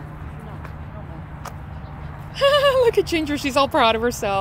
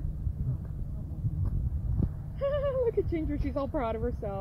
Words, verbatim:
Look at Ginger, she's all proud of herself.